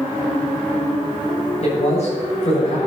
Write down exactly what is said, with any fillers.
It was for the